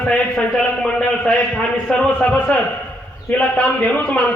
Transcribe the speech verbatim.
साहेब, संचालक मंडळ साहेब, आम्ही सर्व सभासद तिला काम देऊच मानतो.